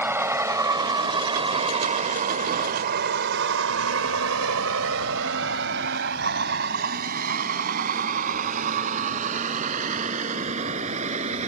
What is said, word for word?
(no speech)